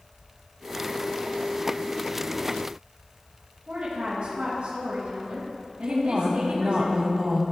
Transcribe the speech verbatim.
Mordecai was quite the storyteller, and in this he was